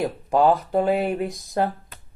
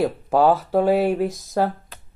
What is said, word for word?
Ei ole paahtoleivissä.